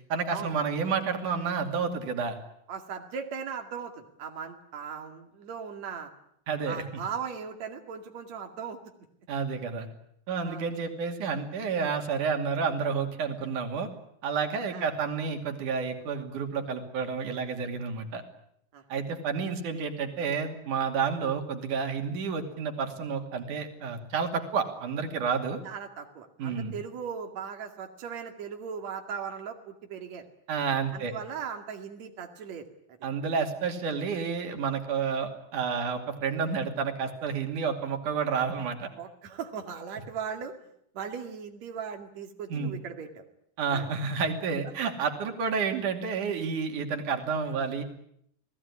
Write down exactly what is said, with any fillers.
తనకసలు మనం ఏం మాట్లాడుతున్నాం అన్నా అర్థమవుతది కదా! ఆ సబ్జెక్ట్ అయినా అర్థమవుతుంది. ఆ మన్ ఆ అందులో ఉన్న అదే. ఆ భావం ఏమిటనేది కొంచెం కొంచెం అర్థమవుతుంది. అదే కదా! సో, ఆ! అందుకని చెప్పేసి అంటే, ఆ! సరే అన్నారు. అందరూ ఓకే అనుకున్నాము. అలాగా ఆ! ఇక తనని కొద్దిగా ఎక్కువ గ్రూప్‌లో కలుపుకోవడం ఇలాగే జరిగిందనమాట. ఆహా! అయితే ఫన్నీ ఇన్సిడెంట్ ఏంటంటే, మా దానిలో కొద్దిగా హిందీ వచ్చిన పర్సన్ అంటే ఆహ్, చాలా తక్కువ. అందరికి రాదు. చాలా తక్కువ. అందరూ హ్మ్. తెలుగు బాగా స్వచ్ఛమైన తెలుగు వాతావరణంలో పుట్టి పెరిగారు. ఆ! అంతే. అందువల్ల అంత హిందీ టచ్ లేదు. అది. అందులో ఎస్పెషల్లీ మనకు ఆహ్, ఒక ఫ్రెండ్ ఉన్నాడు. తనకస్సలు హిందీ ఒక్క ముక్క కూడా రాదనమాట. ఒక్క అలాంటి వాళ్ళు మళ్ళీ ఈ హిందీ వాడిని తీసుకొచ్చి హ్మ్. నువ్వు ఇక్కడ పెట్టావు. ఆ! ఆ! అయితే అతను కూడా ఏంటంటే, ఈ ఇతనికి అర్థం అవ్వాలి.